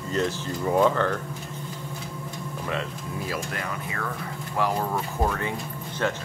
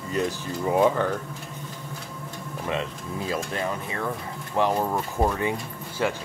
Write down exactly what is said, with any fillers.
Yes, you are. I'm gonna kneel down here while we're recording. Such